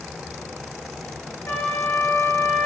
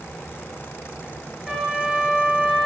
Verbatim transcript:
(no speech)